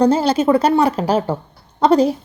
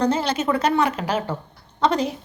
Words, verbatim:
ഒന്ന് ഇളക്കി കൊടുക്കാൻ മറക്കണ്ട കേട്ടോ. അപ്പോൾ ദേ